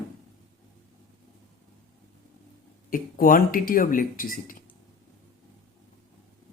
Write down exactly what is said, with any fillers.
a quantity of electricity.